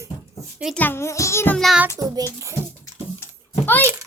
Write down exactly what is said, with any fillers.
Wait lang, iinom lang ako tubig. Hoy!